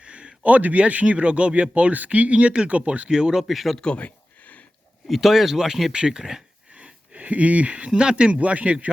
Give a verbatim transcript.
Odwieczni wrogowie Polski i nie tylko Polski, Europy Środkowej. I to jest właśnie przykre. I na tym właśnie chciałem